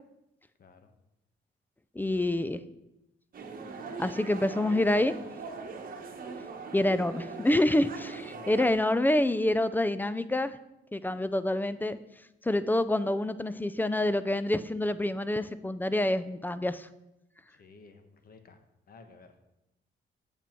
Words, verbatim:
Y así que empezamos a ir ahí y era enorme. Era enorme y era otra dinámica que cambió totalmente, sobre todo cuando uno transiciona de lo que vendría siendo la primaria y la secundaria, es un cambiazo. Sí, es un reca, nada que ver.